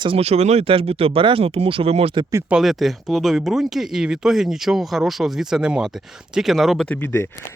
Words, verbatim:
Це з мочовиною теж бути обережно, тому що ви можете підпалити плодові бруньки і в ітогі нічого хорошого звідси не мати. Тільки наробите біди.